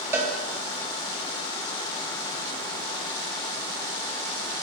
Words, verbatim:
(no speech)